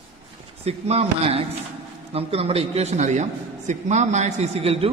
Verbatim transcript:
sigma max നമുക്ക് നമ്മുടെ equation അറിയാം. sigma max is equal to